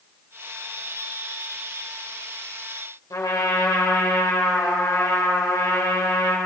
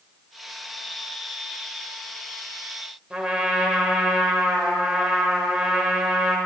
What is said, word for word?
(no speech)